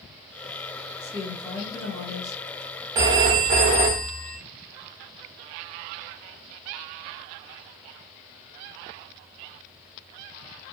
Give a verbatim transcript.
vierundzwanzig graus.